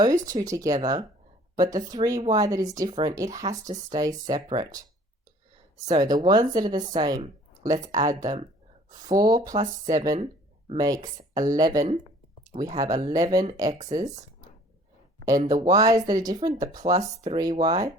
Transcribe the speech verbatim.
those two together, but the three y that is different, it has to stay separate. So the ones that are the same, let's add them. four plus seven makes eleven. We have eleven x's. And the y's that are different, the plus three y,